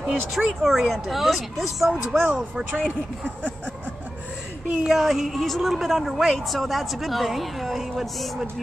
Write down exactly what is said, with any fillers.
He's treat-oriented. Oh, this, yes. this bodes well for training. he, uh, he he's a little bit underweight, so that's a good oh, thing. Yeah. Uh, he would he would.